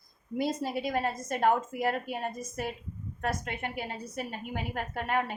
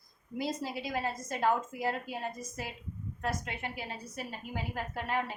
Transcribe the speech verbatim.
means negative energy से, doubt fear की energy से, फ्रस्ट्रेशन की एनर्जी से नहीं मैनिफेस्ट करना है और नहीं